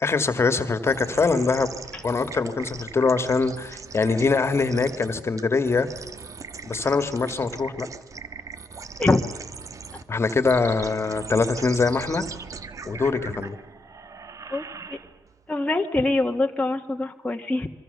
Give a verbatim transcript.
آخر سفرية سافرتها كانت فعلا دهب، وأنا أكتر مكان سافرت له عشان يعني لينا أهل هناك كان اسكندرية. بس أنا مش من مرسى مطروح، لأ. احنا كده تلاتة اتنين زي ما احنا. ودورك يا فندم. اوكي. طب زعلت ليه؟ والله بتوع مرسى مطروح كويسين.